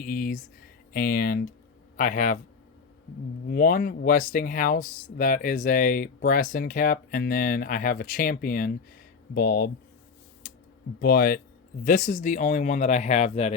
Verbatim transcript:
ease, and I have one Westinghouse that is a brass end cap, and then I have a Champion bulb, but this is the only one that I have that